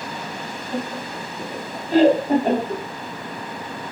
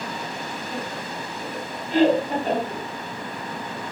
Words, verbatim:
(no speech)